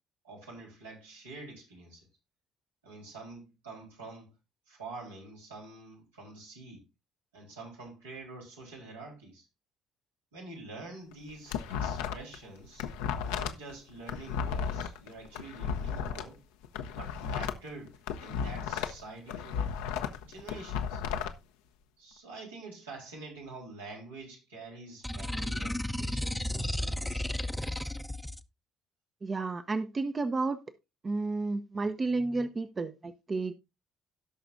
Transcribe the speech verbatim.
often reflect shared experiences. I mean, some come from farming, some from the sea, and some from trade or social hierarchies. When you learn these expressions, you're not just learning words, you're actually learning about what mattered in that society for generations. So I think it's fascinating how language carries memory and tradition seamlessly. Yeah, and think about mm multilingual people. Like they